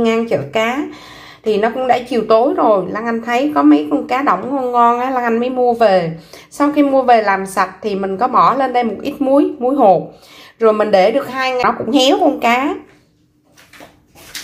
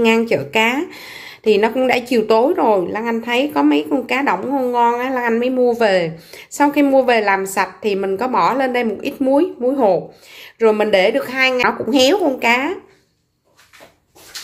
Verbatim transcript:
ngang chợ cá thì nó cũng đã chiều tối rồi. Lan Anh thấy có mấy con cá đỏng ngon ngon á, Lan Anh mới mua về. Sau khi mua về làm sạch thì mình có bỏ lên đây một ít muối, muối hột. Rồi mình để được hai ngày nó cũng héo con cá.